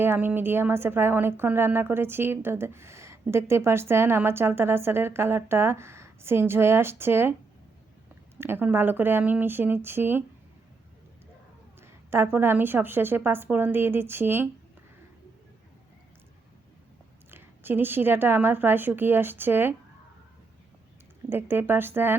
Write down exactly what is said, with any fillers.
আমি মিডিয়াম আছে প্রায় অনেকক্ষণ রান্না করেছি। তো দেখতে পাচ্ছেন আমার চালতার আচারের কালারটা চেঞ্জ হয়ে আসছে। এখন ভালো করে আমি মিশিয়ে নিচ্ছি। তারপর আমি সবশেষে পাঁচফোড়ন দিয়ে দিচ্ছি। চিনি শিরাটা আমার প্রায় শুকিয়ে আসছে, দেখতেই পাচ্ছেন।